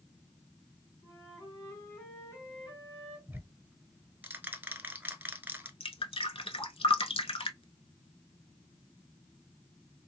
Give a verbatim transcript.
(no speech)